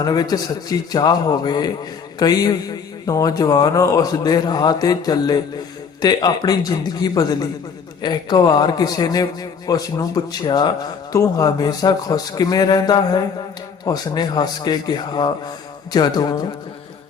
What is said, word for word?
ਮਨ ਵਿੱਚ ਸੱਚੀ ਚਾਹ ਹੋਵੇ। ਕਈ ਨੌਜਵਾਨ ਉਸ ਦੇ ਰਾਹ ਤੇ ਚੱਲੇ ਤੇ ਆਪਣੀ ਜ਼ਿੰਦਗੀ ਬਦਲੀ। ਇੱਕ ਵਾਰ ਕਿਸੇ ਨੇ ਉਸ ਨੂੰ ਪੁੱਛਿਆ, ਤੂੰ ਹਮੇਸ਼ਾ ਖੁਸ਼ ਕਿਵੇਂ ਰਹਿੰਦਾ ਹੈ? ਉਸਨੇ ਹੱਸ ਕੇ ਕਿਹਾ, ਜਦੋਂ